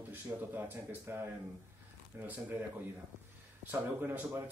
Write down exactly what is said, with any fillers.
nutrició a tota la gent que està en, en el centre d'acollida. Sabeu que en el